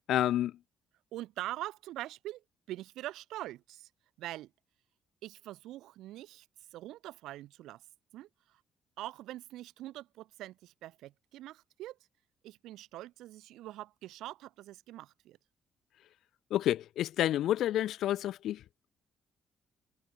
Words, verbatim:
Ähm Und darauf zum Beispiel bin ich wieder stolz, weil ich versuche, nichts runterfallen zu lassen, auch wenn's nicht hundertprozentig perfekt gemacht wird. Ich bin stolz, dass ich überhaupt geschaut habe, dass es gemacht wird. Okay, ist deine Mutter denn stolz auf dich?